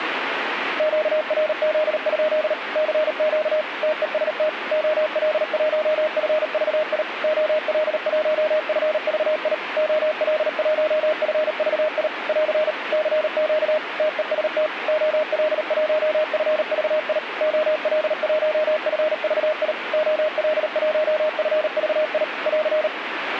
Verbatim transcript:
(no speech)